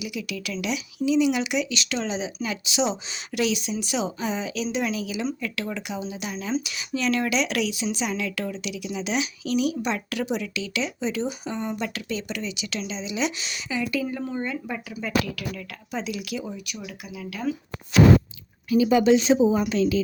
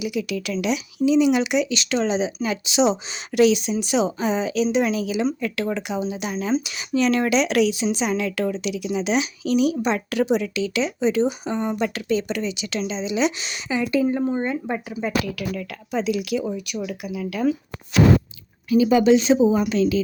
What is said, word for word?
കിട്ടിയിട്ടുണ്ട്. ഇനി നിങ്ങൾക്ക് ഇഷ്ടമുള്ളത് നട്ട്സോ റേസിൻസോ എന്ത് വേണമെങ്കിലും ഇട്ട് കൊടുക്കാവുന്നതാണ്. ഞാനിവിടെ റേസിൻസ് ആണ് ഇട്ട് കൊടുത്തിരിക്കുന്നത്. ഇനി ബട്ടർ പുരട്ടിയിട്ട് ഒരു ബട്ടർ പേപ്പർ വെച്ചിട്ടുണ്ട്. അതിൽ ടിന്നിൽ മുഴുവൻ ബട്ടറും പരട്ടിയിട്ടുണ്ട് കേട്ടോ. അപ്പോൾ അതിലേക്ക് ഒഴിച്ചു കൊടുക്കുന്നുണ്ട്. ഇനി ബബിൾസ് പോകാൻ വേണ്ടിയിട്ട്